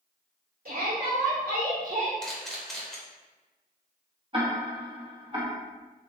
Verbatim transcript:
Kent, are you kidding?